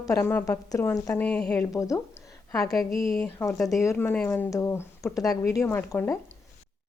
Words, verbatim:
ಪರಮ ಭಕ್ತರು ಅಂತಲೇ ಹೇಳ್ಬೋದು. ಹಾಗಾಗಿ ಅವ್ರದ್ದು ದೇವ್ರ ಮನೆ ಒಂದು ಪುಟ್ಟದಾಗಿ ವಿಡಿಯೋ ಮಾಡಿಕೊಂಡೆ.